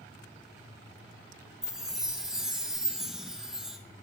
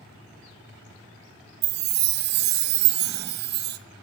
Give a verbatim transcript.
(no speech)